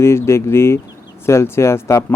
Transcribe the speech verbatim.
ত্রিশ degree Celsius তাপমাত্রা।